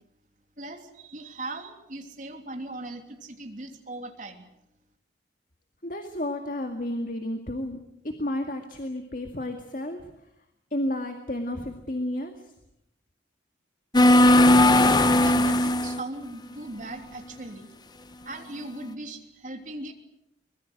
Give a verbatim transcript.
Plus, you have you save money on electricity bills over time. That's what I have been reading too. It might actually pay for itself in like ten or fifteen years. Sound too bad actually, and you would be sh- helping the